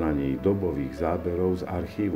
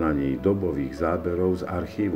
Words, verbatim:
dobových záberov z archívu